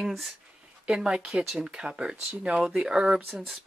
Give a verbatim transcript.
things in my kitchen cupboards, you know, the herbs and spices.